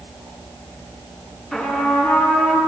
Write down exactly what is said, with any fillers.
(no speech)